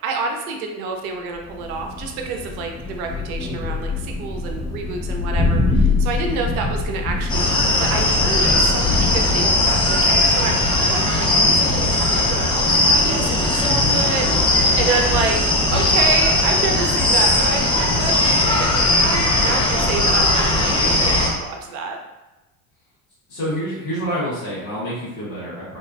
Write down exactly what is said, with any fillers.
I honestly didn't know if they were going to pull it off, just because of like the reputation around like sequels and reboots and whatever. So I didn't know if that was going to actually happen, but I heard so many good things about it. So good. And I'm like, okay, I've never seen that. I, now I'm saying that I'm going to watch that. So here's, here's what I will say, and I'll make you feel better.